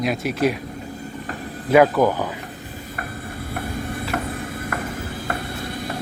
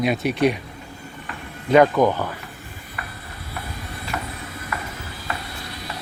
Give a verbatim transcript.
Тільки для кого?